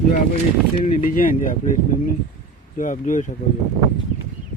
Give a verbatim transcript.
જો આ બધી સ્ટીલની ડિઝાઇન છે આપણે એકદમની, જો આપ જોઈ શકો છો।